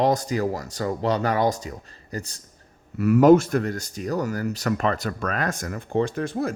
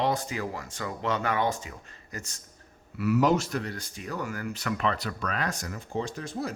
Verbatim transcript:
all steel one. So, well, not all steel. It's most of it is steel, and then some parts are brass, and of course there's wood.